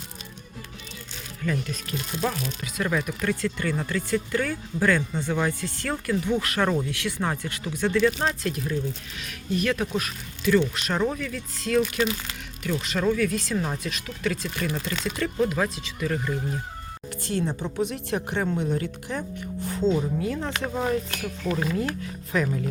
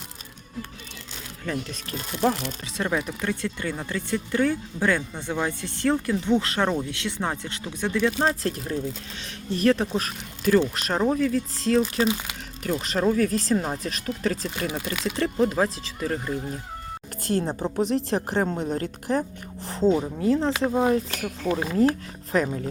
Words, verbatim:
Гляньте, скільки багато. Серветок тридцять три на тридцять три. Бренд називається Сілкін. Двохшарові, шістнадцять штук за дев'ятнадцять гривень. І є також трьохшарові від Сілкін. Трьохшарові вісімнадцять штук, тридцять три на тридцять три по двадцять чотири гривні. Акційна пропозиція крем-мило рідке. Фор Мі називається. Фор Мі Family.